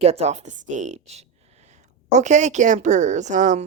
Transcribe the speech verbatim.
gets off the stage. Okay, campers, um,